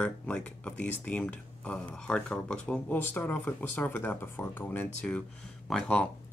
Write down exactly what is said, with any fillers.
like of these themed uh, hardcover books. We'll we'll start off with we'll start off with that before going into my haul.